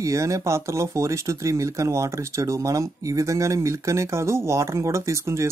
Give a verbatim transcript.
ఏ అనే పాత్రలో four is to three milk and water ఇచ్చాడు. మనం ఈ విధంగానే మిల్క్ అనే కాదు వాటర్ కూడా తీసుకుని